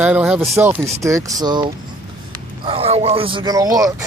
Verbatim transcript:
I don't have a selfie stick, so I don't know how well this is gonna look.